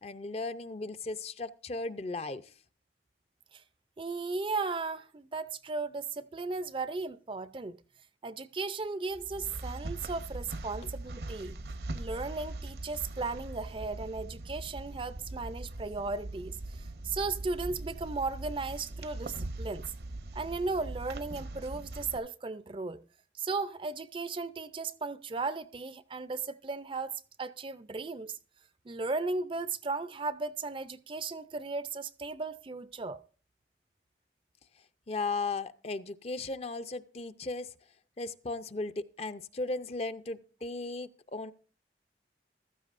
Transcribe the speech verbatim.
and learning builds a structured life. Yeah, that's true. Discipline is very important. Education gives a sense of responsibility. Learning teaches planning ahead, and education helps manage priorities. So, students become organized through disciplines. And you know, learning improves the self control. So, education teaches punctuality, and discipline helps achieve dreams. Learning builds strong habits, and education creates a stable future. Yeah, education also teaches responsibility, and students learn to take on